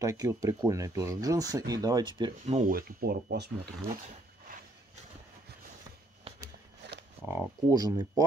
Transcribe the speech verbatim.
Такие вот прикольные тоже джинсы. И давайте теперь новую эту пару посмотрим. Вот. Кожаный пар.